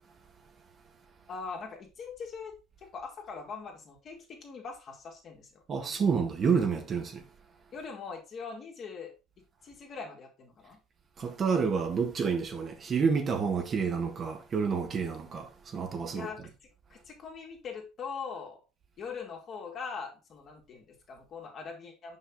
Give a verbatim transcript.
ああ、なんか一日中結構朝から晩までその定期的にバス発車してんですよ。あ、そうなんだ。夜でもやってるんですね。夜も一応にじゅういちじぐらいまでやってるのかな。カタールはどっちがいいんでしょうね。昼見た方が綺麗なのか、夜の方が綺麗なのか、その後バスいやー、乗ってる。口、口コミ見てると、夜の方が、そのなんていうんですか、向こうのアラビアン